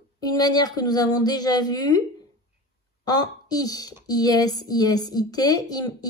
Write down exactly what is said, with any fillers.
une manière que nous avons déjà vue en I. I S, I S, I T, I,